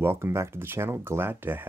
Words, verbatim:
Welcome back to the channel. Glad to have